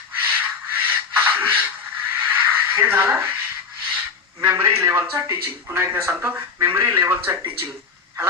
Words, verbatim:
हे झालं memory लेवलचं teaching. पुन्हा एकदा सांगतो, मेमरी लेवलचं टीचिंग.